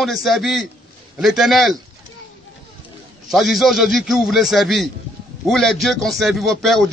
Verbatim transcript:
de servir l'Éternel. Choisissez aujourd'hui qui vous voulez servir. Ou les dieux qu'ont servi vos pères au